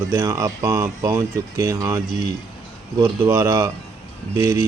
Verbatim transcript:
ਆਪਾਂ ਪਹੁੰਚ ਚੁੱਕੇ ਹਾਂ ਜੀ ਗੁਰਦੁਆਰਾ ਬੇਰੀ